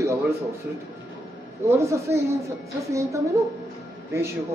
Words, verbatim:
が悪さをするってこと。悪させえへんさせへんための練習法